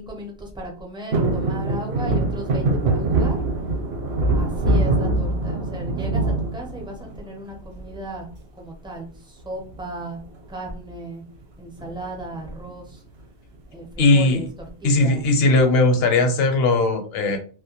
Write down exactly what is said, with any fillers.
cinco minutos para comer, tomar agua y otros veinte para jugar. Así es la torta. O sea, llegas a tu casa y vas a tener una comida como tal: sopa, carne, ensalada, arroz, eh, frijoles, y, tortillas. Y si, y si le, me gustaría hacerlo, eh,